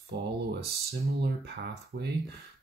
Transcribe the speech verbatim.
follow a similar pathway